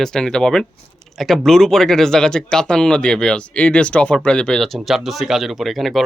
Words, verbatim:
ড্রেসটা নিতে পারবেন। একটা ব্লুর উপর একটা ড্রেস দেখাচ্ছে কাতান দিয়ে পেঁয়াজ, এই ড্রেসটা অফার প্রাইসে পেয়ে যাচ্ছেন চারদোসি কাজের উপরে। এখানে